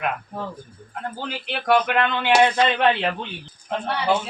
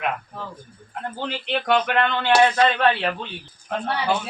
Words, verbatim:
અને બોની એક અકરાનો ને આયા તારે બારીયા ભૂલી